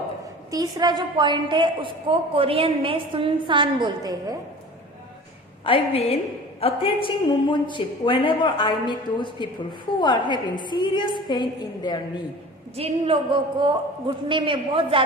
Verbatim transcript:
तीसरा जो पॉइंट है उसको कोरियन में सुनसान बोलते हैं. I mean attaching movement whenever I meet those people who are having serious pain in their knee. जिन लोगों को घुटने में बहुत